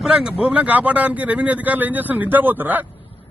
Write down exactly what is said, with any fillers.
భూములను కాపాడడానికి రెవెన్యూ అధికారులు ఏం చేస్తున్నారు? నిద్రపోతారా?